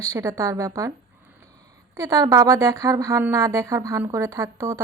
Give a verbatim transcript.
সেটা তার ব্যাপার। তো তার বাবা দেখার ভান না দেখার ভান করে থাকতো।